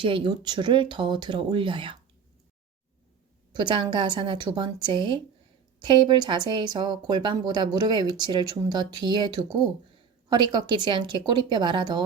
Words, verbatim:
동시에 요추를 더 들어 올려요. 부장가사나 두 번째, 테이블 자세에서 골반보다 무릎의 위치를 좀 더 뒤에 두고 허리 꺾이지 않게 꼬리뼈 말아 넣어